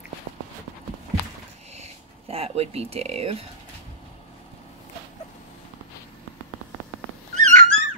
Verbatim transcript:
That would be Dave.